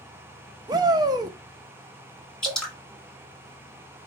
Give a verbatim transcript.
Woo!